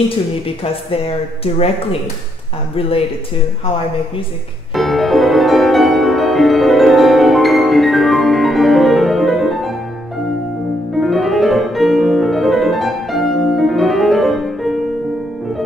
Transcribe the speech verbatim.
to me because they're directly um, related to how I make music.